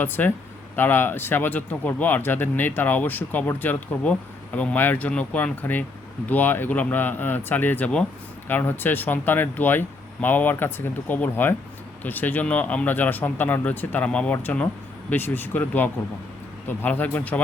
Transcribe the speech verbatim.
আছে তারা সেবা যত্ন করব, আর যাদের নেই তারা অবশ্যই কবর জিয়ারত করব এবং মায়ের জন্য কোরআনখানি দোয়া এগুলো আমরা চালিয়ে যাব। কারণ হচ্ছে সন্তানের দোয়াই মা বাবার কাছে কিন্তু কবুল হয়। তো সেই জন্য আমরা যারা সন্তান রয়েছে তারা মা বাবার জন্য বেশি বেশি করে দোয়া করব। তো ভালো থাকবেন সবাই।